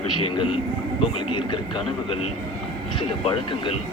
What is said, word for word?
விஷயங்கள், உங்களுக்கு இருக்கிற கனவுகள், சில பழக்கங்கள்